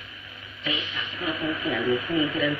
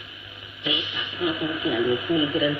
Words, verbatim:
Baik, aku langsung lanjut nih